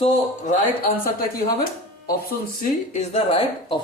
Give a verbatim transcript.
তো রাইট আনসারটা কি হবে? Option C is the right option.